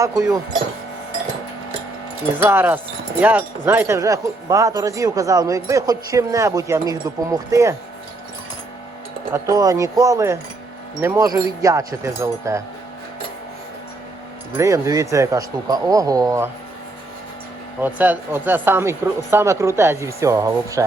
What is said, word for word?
Дякую. І зараз, я, знаєте, вже багато разів казав, ну якби хоч чим-небудь я міг допомогти, а то ніколи не можу віддячити за оте. Блін, дивіться яка штука. Ого! Оце, оце саме, саме круте зі всього, взагалі.